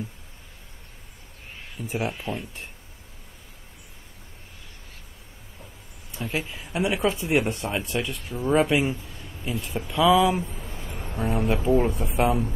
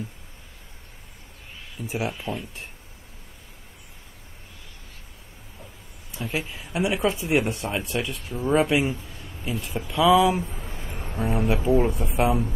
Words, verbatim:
into that point. Okay, and then across to the other side, so just rubbing into the palm, around the ball of the thumb,